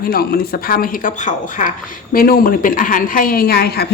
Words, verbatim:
พี่น้องมันสภาพไม่ให้กระเพราค่ะเมนูมันเป็นอาหารไทยง่ายๆค่ะ